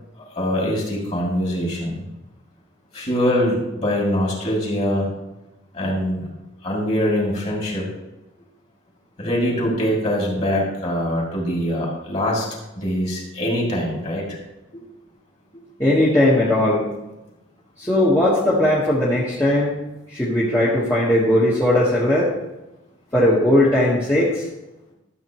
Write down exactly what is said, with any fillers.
uh, is the conversation, fueled by nostalgia and unwearying friendship, ready to take us back uh, to the uh, last days anytime, right? Anytime at all. So, what's the plan for the next time? Should we try to find a Goli soda seller for a old time's sakes?